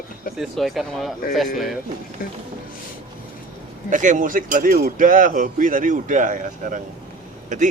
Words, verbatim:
Sesuaikan sama face lah ya. Oke, musik tadi udah, hobi tadi udah ya sekarang.